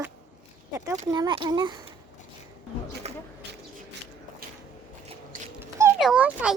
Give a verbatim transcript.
Tak tahu pernah mat mana. Hello, saya